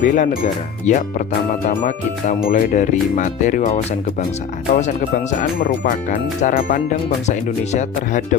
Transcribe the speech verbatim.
bela negara? Ya, pertama-tama kita mulai dari materi wawasan kebangsaan. Wawasan kebangsaan merupakan cara pandang bangsa Indonesia terhadap